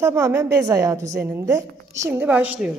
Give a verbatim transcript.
Tamamen bez ayağı düzeninde. Şimdi başlıyoruz.